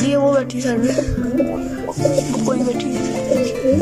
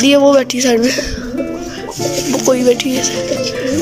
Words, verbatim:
वो बैठी साइड में, वो कोई बैठी है।